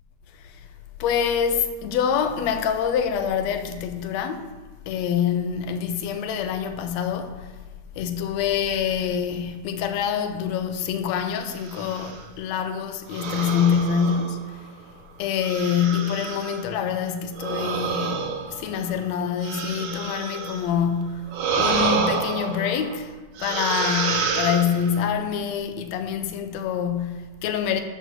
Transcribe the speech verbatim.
Pues yo me acabo de graduar de arquitectura en, en diciembre del año pasado. Estuve, mi carrera duró cinco años, cinco largos y estresantes años. Eh, y por el momento la verdad es que estoy sin hacer nada. Decidí tomarme como un pequeño break para, para descansarme y también siento que lo merezco.